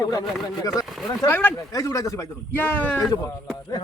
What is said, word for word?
ঠিক আছে এই যে উড়াইতেছি ভাই দেখুন এই যে